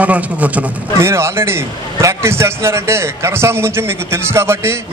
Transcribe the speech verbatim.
మీరు already practice చేస్తున్నారంటే కరసామ గురించి మీకు తెలుసు కాబట్టి